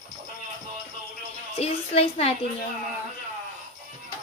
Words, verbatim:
So, isi-slice natin yung mga